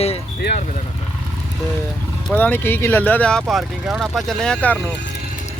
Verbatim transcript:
ਹਜ਼ਾਰ ਰੁਪਏ ਦਾ ਡੱਬਾ। ਤੇ ਪਤਾ ਨਹੀਂ ਕੀ ਕੀ ਲੈ ਲਿਆ ਤੇ ਆਹ ਪਾਰਕਿੰਗ ਆ। ਹੁਣ ਆਪਾਂ ਚੱਲੇ ਆ ਘਰ ਨੂੰ।